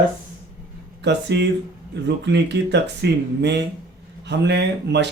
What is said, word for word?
कसर रुकनी की तकसीम में हमने मश